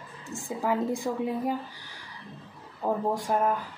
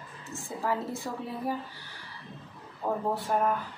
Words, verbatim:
इससे पानी भी सोख लेंगे और बहुत सारा